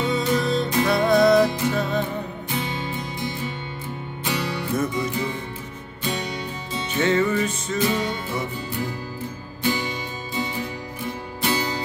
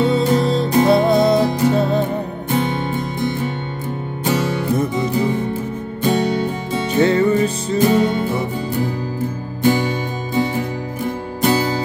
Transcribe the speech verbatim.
같아. 누구도 채울 수 없는